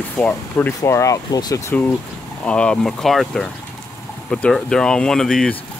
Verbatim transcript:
far, pretty far out, closer to uh, MacArthur. But they're they're on one of these